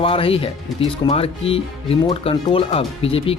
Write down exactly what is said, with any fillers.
आ रही है। नीतीश कुमार की रिमोट कंट्रोल अब बीजेपी